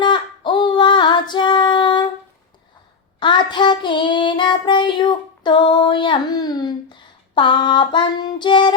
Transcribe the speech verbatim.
उवाच अथ केन प्रयुक्तोऽयं पापं चर